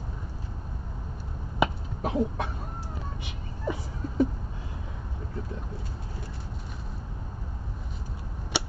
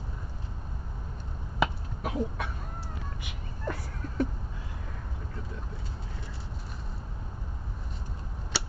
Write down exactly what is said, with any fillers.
Oh. Look at that thing.